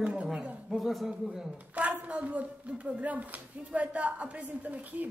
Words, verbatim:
Vamos lá, vamos lá do programa. Para o final do, do programa, a gente vai estar apresentando aqui